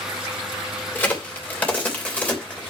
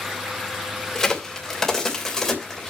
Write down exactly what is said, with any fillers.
(no speech)